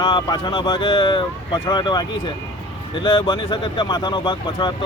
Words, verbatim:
આ પાછળના ભાગે પછડાટ વાગી છે, એટલે બની શકે કે માથાનો ભાગ પછડાટ